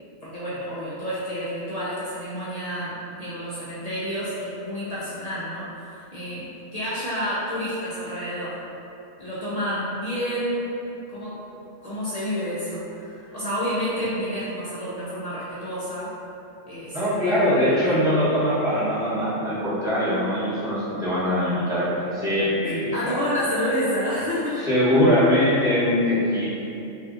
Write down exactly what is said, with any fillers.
porque bueno, obvio, todo este ritual, esta ceremonia en los cementerios es muy personal, ¿no? Eh, que haya turistas alrededor, ¿lo toma bien? ¿Cómo, cómo se vive eso? O sea, obviamente tienes que hacerlo de una forma respetuosa, eh, No, sin... claro, de hecho no lo toman para nada mal, al contrario, ¿no? Ellos son los que te van a invitar a ofrecer, que A tomar una cerveza. seguramente algún tequila.